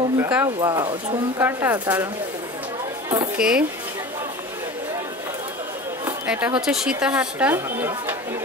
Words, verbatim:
ঝুমকা, wow ঝুমকাটা দারুণ। ওকে, এটা হচ্ছে সীতাহারটা।